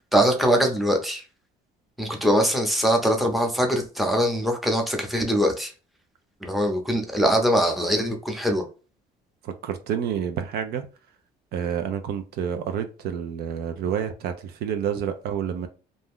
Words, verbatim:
تعالى اركب عجل دلوقتي. ممكن تبقى مثلا الساعة تلاتة اربعة الفجر، تعالى نروح كده نقعد في كافيه دلوقتي. اللي هو بيكون القعدة مع العيلة دي بتكون حلوة. فكرتني بحاجة. آه، أنا كنت قريت ال- الرواية بتاعت الفيل الأزرق أول لما